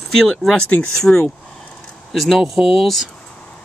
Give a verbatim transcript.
feel it rusting through. There's no holes.